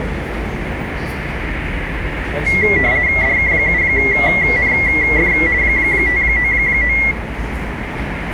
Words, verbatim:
지금은 나, 나, 뭐, 나은 거야.